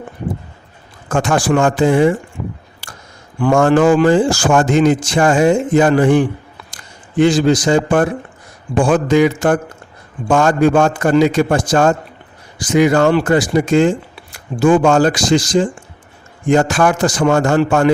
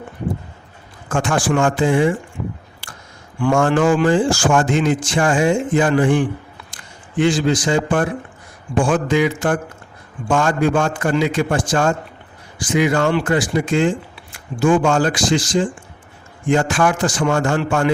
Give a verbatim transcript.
कथा सुनाते हैं। मानव में स्वाधीन इच्छा है या नहीं, इस विषय पर बहुत देर तक वाद विवाद करने के पश्चात श्री रामकृष्ण के दो बालक शिष्य यथार्थ समाधान पाने